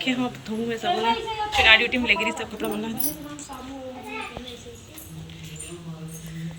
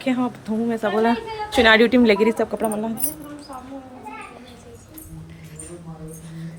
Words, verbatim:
के हाँ धोऊँ मैं सब बोला चुनाव ड्यूटी में लगी रही सब कपड़ा मल्ला